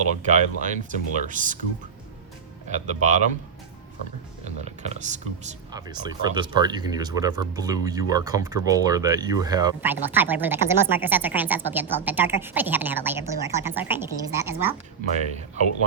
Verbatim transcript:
little guideline, similar scoop at the bottom, from, and then it kind of scoops. Obviously, across. For this part, you can use whatever blue you are comfortable or that you have. Probably the most popular blue that comes in most marker sets or crayon sets will be a little bit darker, but if you happen to have a lighter blue or color pencil or crayon, you can use that as well. My outline